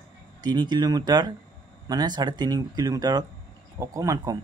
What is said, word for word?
তিনি কিলোমিটাৰ মানে সাড়ে তিনি কিলোমিটাৰত অকমান কম